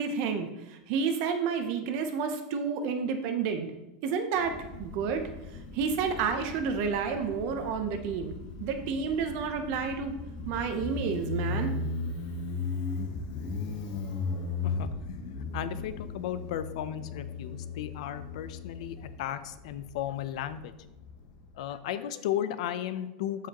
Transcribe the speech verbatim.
Thing. He said my weakness was too independent. Isn't that good? He said I should rely more on the team. The team does not reply to my emails, man. And if I talk about performance reviews, they are personally attacks in formal language. Uh, I was told I am too